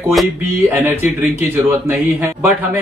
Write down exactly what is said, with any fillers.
कोई भी energy drink की जरूरत नहीं है, बट हमें